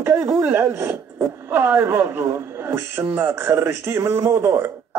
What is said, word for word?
كيقول الألف. هاي برضو. وش إنك خرجتيه من الموضوع.